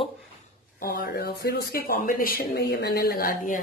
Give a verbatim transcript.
और फिर उसके कॉम्बिनेशन में ये मैंने लगा दिया